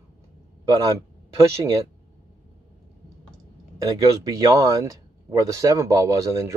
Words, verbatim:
but I'm pushing it, and it goes beyond where the seven ball was and then